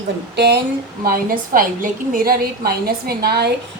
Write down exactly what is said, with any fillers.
ten minus five, लेकिन मेरा rate minus में ना आए